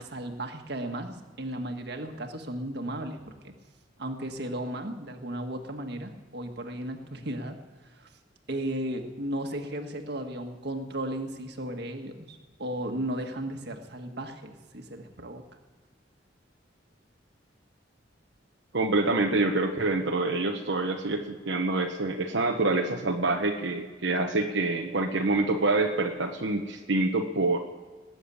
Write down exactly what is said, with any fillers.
salvajes que además en la mayoría de los casos son indomables, porque aunque se doman de alguna u otra manera, hoy por hoy en la actualidad, eh, no se ejerce todavía un control en sí sobre ellos, o no dejan de ser salvajes si se les provoca. Completamente, yo creo que dentro de ellos todavía sigue existiendo ese, esa naturaleza salvaje que, que hace que en cualquier momento pueda despertar su instinto por,